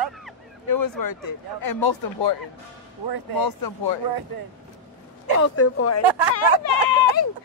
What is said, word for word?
It was worth it. Yep. And most important. Worth it. Most important. Worth it. Most important.